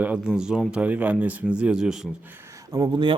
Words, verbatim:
Adınız, doğum tarihi ve anne isminizi yazıyorsunuz. Ama bunu yapmayın.